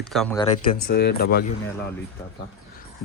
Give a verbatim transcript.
कामगार आहेत त्यांचं डबा घेऊन यायला आलो इथं आता.